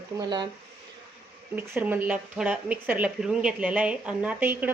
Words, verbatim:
तुम्हाला मिक्सरमधला थोडा मिक्सरला फिरवून घेतलेला आहे आणि आता इकडं